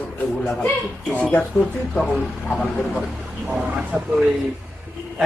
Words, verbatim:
এগুলো কৃষিকাজ করছি তখন আমাদের করে। আচ্ছা, তো এই